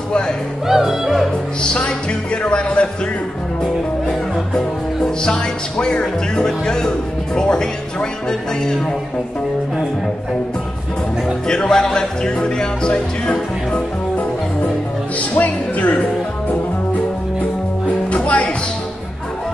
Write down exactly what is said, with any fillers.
Way. Side two, get a right and left through. Side square, through and go. Four hands around and then. Get a right and left through with the outside two. Swing through. Twice.